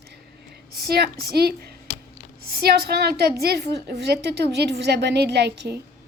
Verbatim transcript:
Si, si, si on se rend dans le top dix, vous, vous êtes tous obligés de vous abonner et de liker.